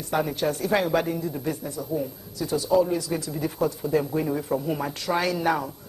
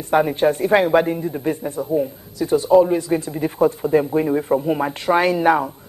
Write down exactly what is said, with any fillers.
stand a chance. If anybody didn't do the business at home, so it was always going to be difficult for them going away from home and trying now